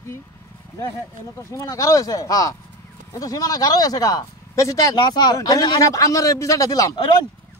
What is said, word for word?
কি না এনে তো সীমানা গারো হইছে হ্যাঁ এ তো সীমানা গারো হইছে গা বেশি টাইম না স্যার আমি আপনার বিচারটা দিলাম